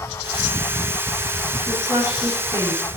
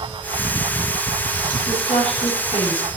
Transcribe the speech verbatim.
It's wash this face.